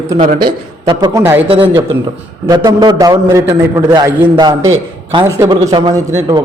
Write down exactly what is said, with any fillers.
చెప్తున్నారంటే తప్పకుండా అవుతుంది అని చెప్తుంటారు. గతంలో డౌన్ మెరిట్ అనేటువంటిది అయ్యిందా అంటే కానిస్టేబుల్కి సంబంధించిన